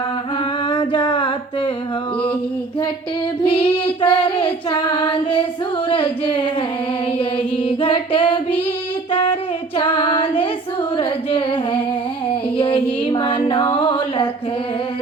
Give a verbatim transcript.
कहाँ जात हो। यही घट भीतर चांद सूरज है, यही घट भीतर चांद सूरज है, यही मनोलख